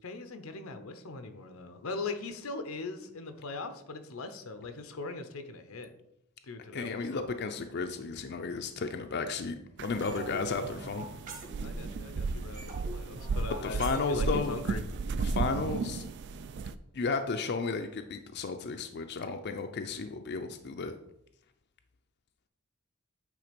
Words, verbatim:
Shai isn't getting that whistle anymore, though. Like, he still is in the playoffs, but it's less so. Like, his scoring has taken a hit. Due to hey, I mean, he's up against the Grizzlies. You know, he's taking a backseat, letting the other guys have their fun. But, uh, but the finals, like though, the finals, you have to show me that you could beat the Celtics, which I don't think O K C will be able to do that.